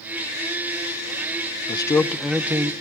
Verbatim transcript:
A stroke to entertain